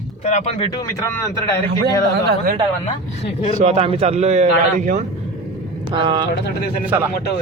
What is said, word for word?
तर आपण भेटू मित्रांनो नंतर डायरेक्ट घर टाकणार ना. सो आता आम्ही चाललोय गाडी घेऊन. चला.